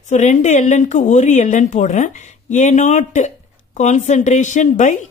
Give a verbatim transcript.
So ரெண்டு எல்என்க்கு ஒரு LN போடுறேன். ஏ நாட் கான்சன்ட்ரேஷன் பை